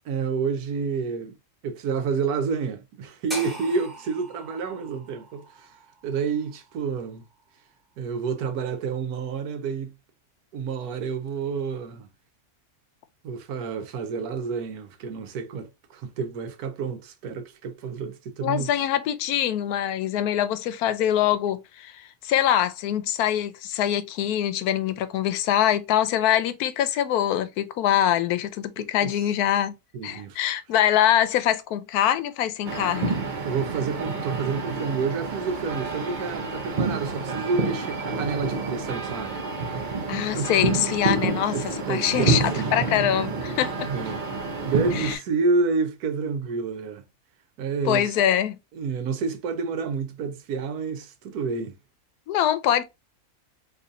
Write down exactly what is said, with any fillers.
É, hoje eu precisava fazer lasanha e eu preciso trabalhar ao mesmo tempo. Daí, tipo, eu vou trabalhar até uma hora, daí uma hora eu vou, vou fa- fazer lasanha, porque eu não sei quanto, quanto tempo vai ficar pronto. Espero que fique pronto antes de todo mundo. Lasanha rapidinho, mas é melhor você fazer logo, sei lá, se a gente sair, sair aqui, não tiver ninguém pra conversar e tal, você vai ali e pica a cebola, pica o alho, deixa tudo picadinho já. Entendi. Vai lá, você faz com carne ou faz sem carne? Eu vou fazer com, tô fazendo com frango. Eu já fiz o frango, o frango já tá preparado, só preciso mexer com a panela de pressão, sabe? Ah, sei, desfiar, né? Nossa, essa parte é chata pra caramba. É. Deve ser, aí fica tranquilo, né? Pois Mas, é. é, não sei se pode demorar muito para desfiar, mas tudo bem. Não, pode.